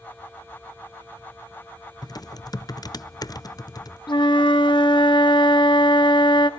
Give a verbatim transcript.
(no speech)